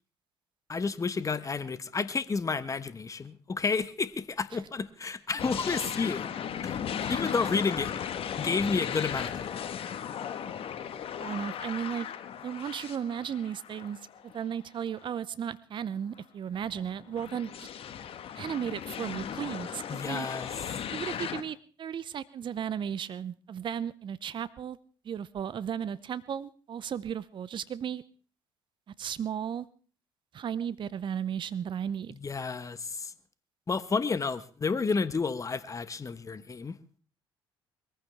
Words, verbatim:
I just wish it got animated because I can't use my imagination. Okay, I want to. I want to see it, even though reading it gave me a good amount of time. Um, I mean, like, they want you to imagine these things, but then they tell you, "Oh, it's not canon if you imagine it." Well, then animate it for me, please. Yes. Even if you give me thirty seconds of animation of them in a chapel, beautiful. Of them in a temple, also beautiful. Just give me that small, tiny bit of animation that I need. Yes. Well, funny enough, they were gonna do a live action of Your Name.